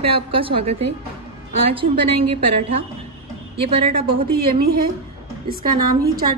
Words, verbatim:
में आपका स्वागत है। आज हम बनाएंगे पराठा। ये पराठा बहुत ही यमी है, इसका नाम ही चाट